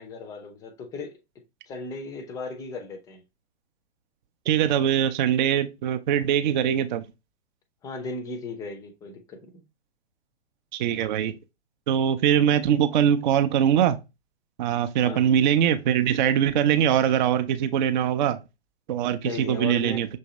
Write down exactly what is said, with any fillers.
घर वालों के साथ, तो फिर संडे इतवार की कर लेते हैं। ठीक है, तब संडे फिर डे की करेंगे तब। हाँ, दिन की ठीक रहेगी, कोई दिक्कत नहीं। ठीक है भाई, तो फिर मैं तुमको कल कॉल करूँगा। आ, फिर अपन हाँ मिलेंगे, फिर डिसाइड भी कर लेंगे, और अगर और किसी को लेना होगा तो और किसी सही को है। भी और ले मैं लेंगे फिर।